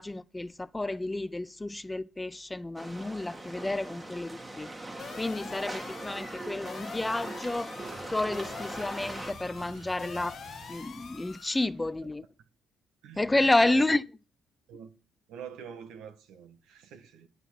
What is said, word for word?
immagino che il sapore di lì, del sushi del pesce, non ha nulla a che vedere con quello di qui. Quindi sarebbe effettivamente quello un viaggio solo ed esclusivamente per mangiare la- il il cibo di lì. E quello è l'unico. Un'ottima motivazione. Sì, sì.